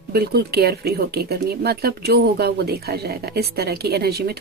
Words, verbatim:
बिल्कुल care free होके करनी है, मतलब जो होगा वो देखा जाएगा, इस तरह की एनर्जी में